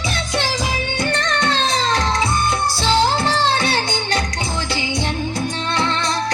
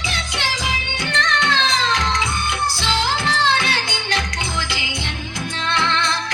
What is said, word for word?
ಸೋಮಾರ ನಿನ್ನ ಪೂಜೆಯನ್ನ